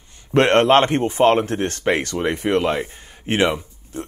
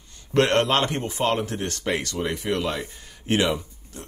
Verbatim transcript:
But a lot of people fall into this space where they feel like, you know,